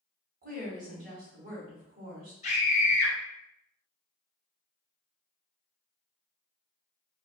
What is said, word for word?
Queer isn't just the word, of course.